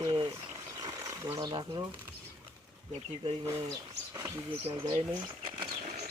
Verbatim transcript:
એ દોણા નાખજો જેથી કરીને બીજે ક્યાંય જાય નહીં.